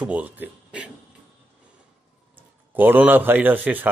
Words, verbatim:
বলতে করোনা ভাইরাসে